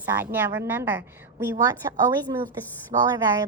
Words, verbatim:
side. Now remember, we want to always move the smaller variable